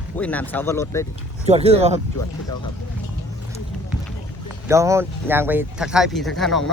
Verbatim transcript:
อุ้ยน้ำเสาวรสเลยจวดคือเขาครับจวดคือเขาครับเดี๋ยวยางไปทักทายพี่ทักทายน้อง